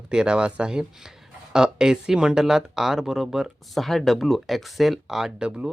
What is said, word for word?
तेरावा असा आहे ए सी मंडलात आर बरोबर सहा डब्ल्यू एक्सेल आठ डब्ल्यू